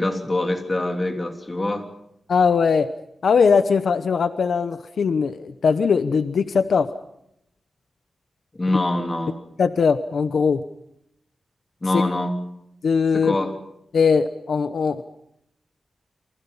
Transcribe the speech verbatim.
Vegas doit rester à Vegas, tu vois. Ah ouais. Ah ouais, là, tu me, fa- tu me rappelles un autre film. T'as vu le de Dictator? Non, non, Dictateur, en gros. C'est non, non. C'est de. quoi? c'est- on, on-